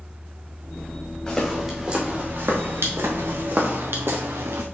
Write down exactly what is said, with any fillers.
(no speech)